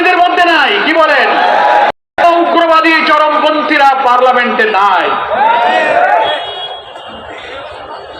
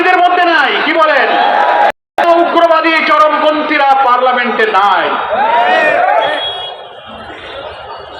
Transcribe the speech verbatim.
মধ্যে নাই, কি বলেন? উগ্রবাদী চরমপন্থীরা পার্লামেন্টে নাই।